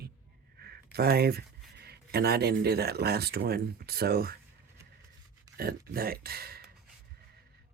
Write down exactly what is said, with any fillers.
five, and I didn't do that last one, so that, that